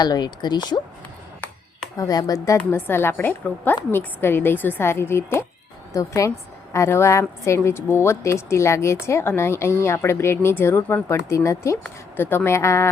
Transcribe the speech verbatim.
મસાલો એડ કરીશું। હવે આ બધા જ મસાલા આપણે પ્રોપર મિક્સ કરી દઈશું સારી રીતે। તો ફ્રેન્ડ્સ, આ રવા સેન્ડવિચ બહુ જ ટેસ્ટી લાગે છે અને અહીં આપણે બ્રેડની જરૂર પણ પડતી નથી। તો તમે આ